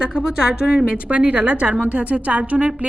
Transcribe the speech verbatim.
দেখাবো চারজনের মেজবানি ডালা, যার মধ্যে আছে চারজনের প্লেট